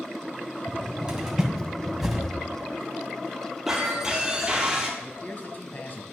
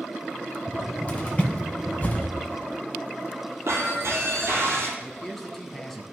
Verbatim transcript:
Here's the two passengers.